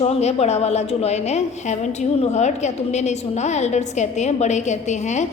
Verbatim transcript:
song है बड़ा वाला जो लाइन है, हैवंट यू हर्ड, क्या तुमने नहीं सुना, एल्डर्स कहते हैं, बड़े कहते हैं